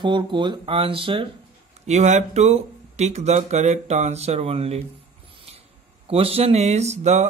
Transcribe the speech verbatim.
four answer. You have to tick the correct answer only. Question is, the